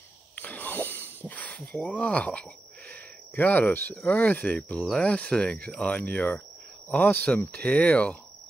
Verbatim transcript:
Wow. Goddess Earthy, blessings on your awesome tail.